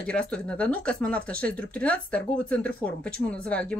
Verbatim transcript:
Ростове-на-Дону, Космонавта шесть дробь тринадцать, торговый центр Форум. Почему называю, где